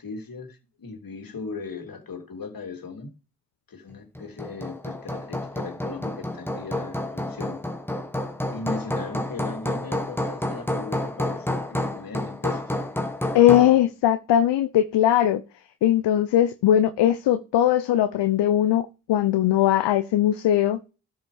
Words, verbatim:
noticias y vi sobre la tortuga cabezona, que es una especie de extraterrestre, pero no, que está en vía de extinción. Y mencionaron que eran bien importantes en la pregunta para los extraterrestres. Exactamente, claro. Entonces, bueno, eso, todo eso lo aprende uno cuando uno va a ese museo